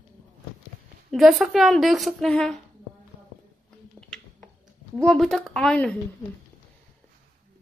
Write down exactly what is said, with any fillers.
जैसा कि हम देख सकते हैं वो अभी तक आए नहीं।